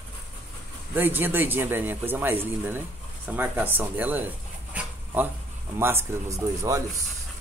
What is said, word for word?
Doidinha, doidinha, Belinha. Coisa mais linda, né? Essa marcação dela, ó, a máscara nos dois olhos.